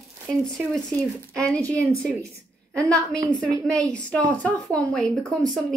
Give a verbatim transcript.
intuitive energy into it. And that means that it may start off one way and become something